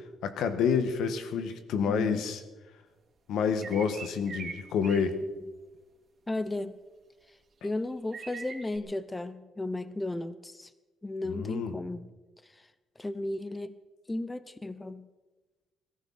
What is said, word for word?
a cadeia de fast food que tu mais, mais gosta, assim, de, de comer? Olha, eu não vou fazer média, tá? É o McDonald's. Não tem Hum, como. Pra mim, ele é imbatível.